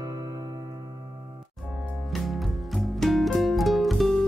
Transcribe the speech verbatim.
(no speech)